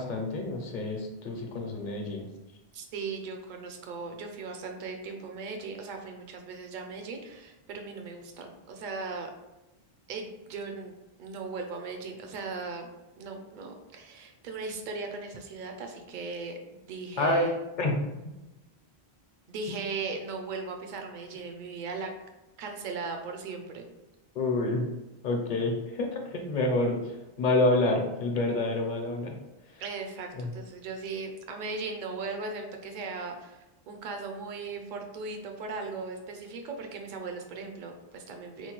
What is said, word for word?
bastante, no sé, tú sí conoces Medellín. Sí, yo conozco, yo fui bastante tiempo a Medellín, o sea, fui muchas veces ya a Medellín, pero a mí no me gusta. O sea, eh, yo n- no vuelvo a Medellín, o sea, no, no. Tengo una historia con esa ciudad, así que dije, Ah, dije, no vuelvo a pisar Medellín en mi vida, la c- cancelada por siempre. uy, ok. Mejor malo hablar, el verdadero malo hablar. Exacto, entonces yo sí a Medellín no vuelvo, excepto que sea un caso muy fortuito por algo específico, porque mis abuelos, por ejemplo, pues también viven